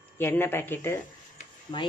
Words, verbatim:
எண்ணெய் packet, my